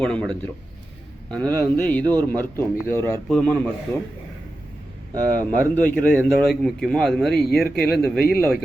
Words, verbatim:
குணமடைஞ்சிரும். அதனால் வந்து இது ஒரு மருத்துவம், இது ஒரு அற்புதமான மருத்துவம். மருந்து வைக்கிறது எந்த அளவுக்கு முக்கியமோ அது மாதிரி இயற்கையில் இந்த வெயிலில் வைக்க